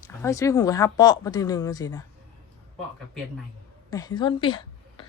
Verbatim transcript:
ไฟสวิตช์หูกระทะเปาะประตูหนึ่งสินะเปาะกับเปลี่ยนใหม่เนี่ยส้นเปลี่ยน